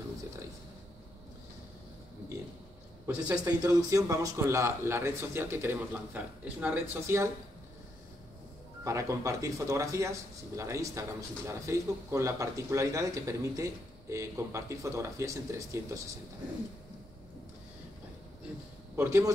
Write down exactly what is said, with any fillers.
anuncio tradicional. Bien, pues hecha esta introducción vamos con la, la red social que queremos lanzar. Es una red social para compartir fotografías, similar a Instagram o similar a Facebook, con la particularidad de que permite eh, compartir fotografías en trescientos sesenta grados. Vale. ¿Por qué hemos